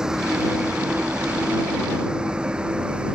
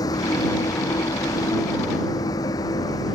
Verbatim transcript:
(no speech)